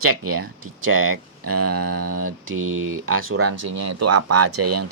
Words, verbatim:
dicek ya, dicek eh, di asuransinya itu apa aja yang